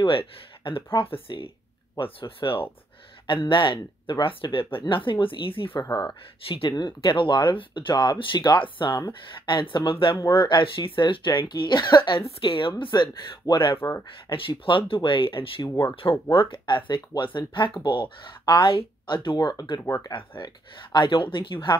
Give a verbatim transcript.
it, and the prophecy was fulfilled. And then the rest of it, but nothing was easy for her. She didn't get a lot of jobs. She got some, and some of them were, as she says, janky and scams and whatever. And she plugged away and she worked. Her work ethic was impeccable. I adore a good work ethic. I don't think you have